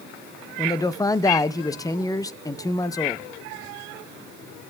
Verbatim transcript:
When the Dauphin died, he was ten years and two months old.